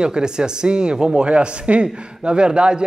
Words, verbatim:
eu cresci assim, eu vou morrer assim. Na verdade,